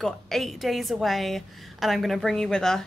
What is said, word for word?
got eight days away and I'm going to bring you with us